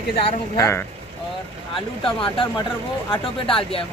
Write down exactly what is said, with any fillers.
लेके जा रहा हूँ घर। और आलू टमाटर मटर वो ऑटो पे डाल दिया है।